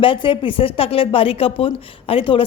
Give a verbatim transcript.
आंब्याचे पीसेस टाकलेत बारीक कापून आणि थोडं